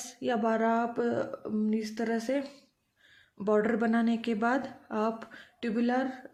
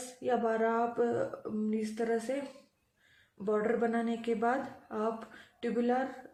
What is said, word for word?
या बारह आप इस तरह से बॉर्डर बनाने के बाद आप ट्यूबुलर